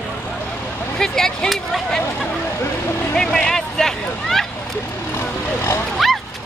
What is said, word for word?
Chrissy, I can't even run. Hey, my ass is out.